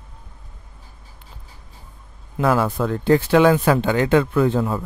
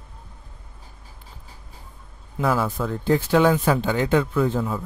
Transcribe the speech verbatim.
না না sorry textile and centre এটার প্রয়োজন হবে।